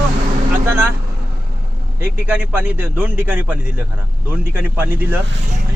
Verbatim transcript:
आता ना एक ठिकाणी पाणी दे दोन ठिकाणी पाणी दिलं खरा दोन ठिकाणी पाणी दिलं